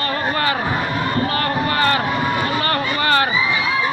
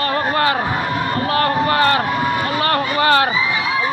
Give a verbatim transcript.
Allahu Akbar. Allahu Akbar. Allahu Akbar.